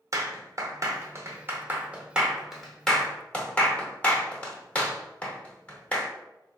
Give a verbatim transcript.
(no speech)